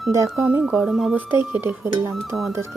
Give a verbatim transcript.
দেখো আমি গরম অবস্থায় কেটে ফেললাম তোমাদেরকে